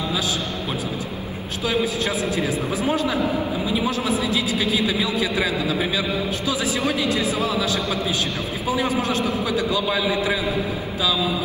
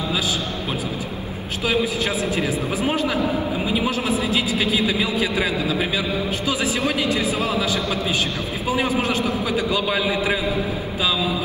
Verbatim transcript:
наш пользователь. Что ему сейчас интересно? Возможно, мы не можем отследить какие-то мелкие тренды, например, что за сегодня интересовало наших подписчиков. И вполне возможно, что какой-то глобальный тренд, там,